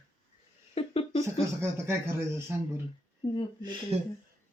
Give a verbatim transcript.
सकाळ सकाळ आता काय करायचं सांग बरं. झोपले